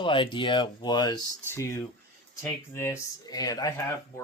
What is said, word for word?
idea was to take this, and I have more